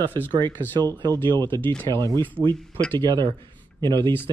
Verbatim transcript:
Stuff is great because he'll he'll deal with the detailing. We we put together, you know, these things.